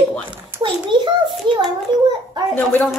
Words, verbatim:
One. Wait, we have a few. I wonder what our... No, we don't have...